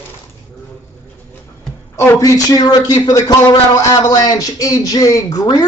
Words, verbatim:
O P G rookie for the Colorado Avalanche, A J Greer.